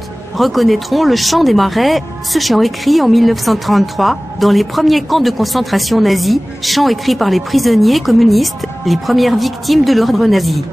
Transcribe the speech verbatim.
reconnaîtront le chant des marais, ce chant écrit en mille neuf cent trente-trois, dans les premiers camps de concentration nazis, chant écrit par les prisonniers communistes, les premières victimes de l'ordre nazi.